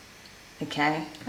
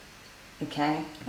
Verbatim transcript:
Okay,